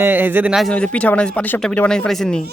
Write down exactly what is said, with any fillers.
যেদিন আইসেন ওই যে পিঠা বানাইছে পাটিসাপটা পিঠা বানাই পাইছেন নি?